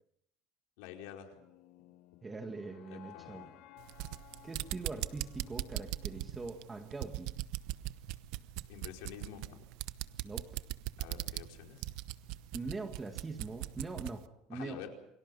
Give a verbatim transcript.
La Ilíada. Dale, bien hecho. ¿Qué estilo artístico caracterizó a Gaudí? Impresionismo. No. A ver, ¿qué opciones? Neoclasismo. Neo, no. Ajá, neo. A ver.